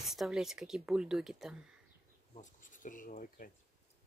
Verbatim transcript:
Представляете, какие бульдоги там. Московская сторожевая Катя.